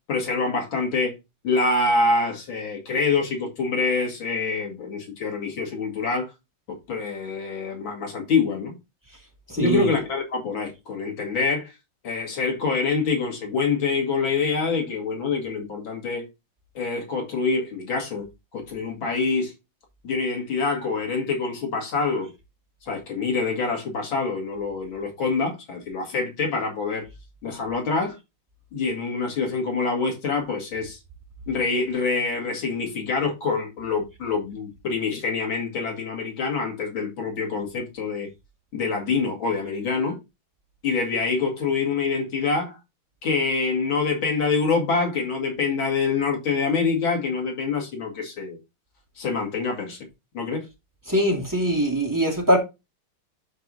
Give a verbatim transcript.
preservan bastante las eh, credos y costumbres eh, en un sentido religioso y cultural pues, eh, más, más antiguas, ¿no? Sí. Yo creo que la clave va por ahí, con entender, eh, ser coherente y consecuente con la idea de que, bueno, de que lo importante es construir, en mi caso, construir un país de una identidad coherente con su pasado, ¿sabes? Que mire de cara a su pasado y no lo, no lo esconda, ¿sabes? Y lo acepte para poder dejarlo atrás. Y en una situación como la vuestra, pues es re, re, resignificaros con lo, lo primigeniamente latinoamericano antes del propio concepto de, de latino o de americano, y desde ahí construir una identidad que no dependa de Europa, que no dependa del norte de América, que no dependa, sino que se, se mantenga per se. ¿No crees? Sí, sí, y, y eso está